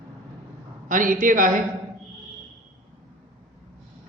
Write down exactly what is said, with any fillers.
आणि इथे एक आहे